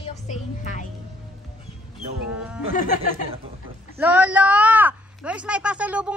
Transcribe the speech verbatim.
Of saying hi. No. Uh, Lolo! Where's my pasalubong?